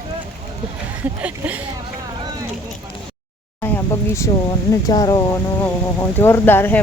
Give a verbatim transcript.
અહીંયા બગીચો નજારો નો જોરદાર હે.